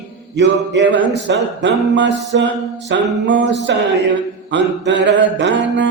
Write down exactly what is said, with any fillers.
Yo evang sadhammassa sammosaya antaradana